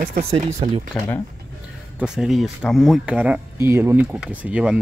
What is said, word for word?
Esta serie salió cara. Esta serie está muy cara y el único que se lleva